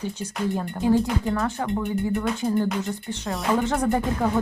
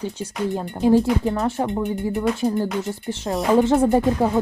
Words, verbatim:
зустрічі з клієнтами. І не тільки наша, бо відвідувачі не дуже спішили. Але вже за декілька годин